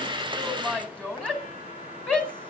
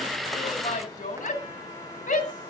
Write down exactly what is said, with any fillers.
My donut? It's